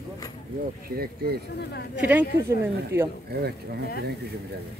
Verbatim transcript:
Yok, çilek değil. Frenk üzümü mü diyor? Evet, ona frenk üzümü derler.